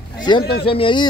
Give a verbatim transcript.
Siéntense ahí.